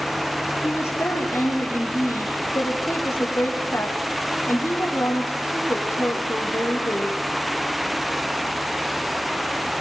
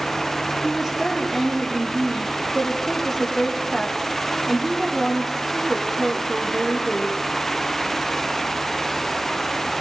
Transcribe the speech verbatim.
He was very angry indeed, for the cake was a great fact, and he had longed to see it till it grew very big.